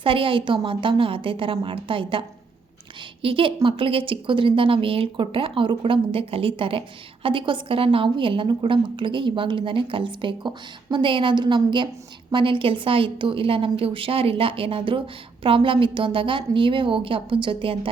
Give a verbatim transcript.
ಸರಿ ಆಯಿತು ಅಮ್ಮ ಅಂತ ಅವನು ಅದೇ ಥರ ಮಾಡ್ತಾಯಿದ್ದ. ಹೀಗೆ ಮಕ್ಕಳಿಗೆ ಚಿಕ್ಕದ್ರಿಂದ ನಾವು ಹೇಳ್ಕೊಟ್ರೆ ಅವರು ಕೂಡ ಮುಂದೆ ಕಲಿತಾರೆ. ಅದಕ್ಕೋಸ್ಕರ ನಾವು ಎಲ್ಲನೂ ಕೂಡ ಮಕ್ಕಳಿಗೆ ಇವಾಗಲಿಂದನೇ ಕಲಿಸ್ಬೇಕು. ಮುಂದೆ ಏನಾದರೂ ನಮಗೆ ಮನೇಲಿ ಕೆಲಸ ಇತ್ತು, ಇಲ್ಲ ನಮಗೆ ಹುಷಾರಿಲ್ಲ, ಏನಾದರೂ ಪ್ರಾಬ್ಲಮ್ ಇತ್ತು ಅಂದಾಗ ನೀವೇ ಹೋಗಿ ಅಪ್ಪನ ಜೊತೆ ಅಂತ